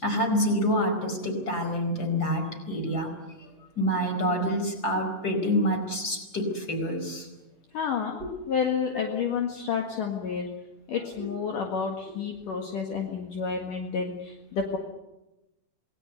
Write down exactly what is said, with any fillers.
I have zero artistic talent in that area. My dawdles are pretty much stick figures. Huh? Well, everyone starts somewhere. It's more about heat process and enjoyment than the